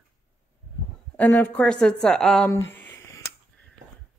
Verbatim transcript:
And of course it's a, um,